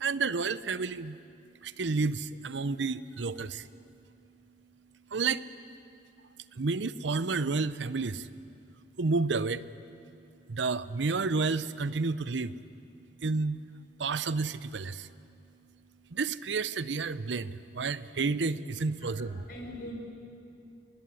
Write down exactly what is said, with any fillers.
and the royal family still lives among the locals. Unlike many former royal families who moved away, the Mayor royals continue to live in parts of the city palace. This creates a rare blend where heritage isn't frozen